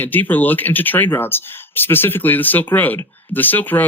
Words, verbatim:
a deeper look into trade routes, specifically the Silk Road. The Silk Road